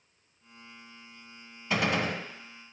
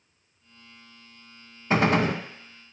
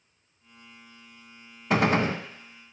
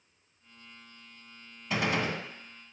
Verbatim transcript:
(no speech)